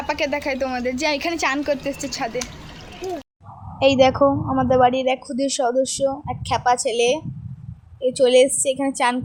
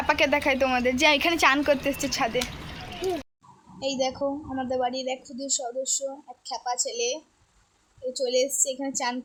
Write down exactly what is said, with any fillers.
পাপাকে দেখাই তোমাদের যে এখানে চান করতে এসছে ছাদে। এই দেখো আমাদের বাড়ির এক ক্ষুদির সদস্য, এক খ্যাপা ছেলে, এ চলে এসছে এখানে চান